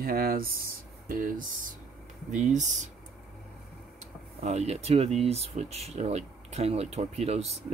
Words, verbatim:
has is these. Uh, you get two of these, which are like kind of like torpedoes.